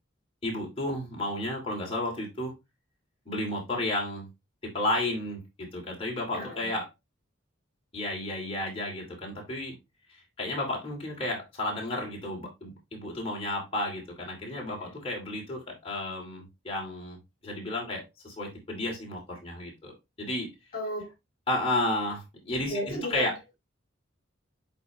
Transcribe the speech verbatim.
Ibu tuh maunya kalau nggak salah waktu itu, beli motor yang tipe lain gitu kan, tapi bapak tuh Heeh. kayak, iya iya iya aja gitu kan, tapi kayaknya bapak tuh mungkin kayak salah denger gitu, ba ib ibu tuh maunya apa gitu kan, akhirnya bapak tuh kayak beli tuh kayak, mmm, yang bisa dibilang kayak sesuai tipe dia sih motornya gitu. Jadi Oh. heeh, ya di si di Berarti situ kayak kayak